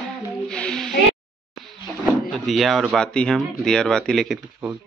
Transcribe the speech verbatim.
दिया और बाती हम दिया और बाती लेके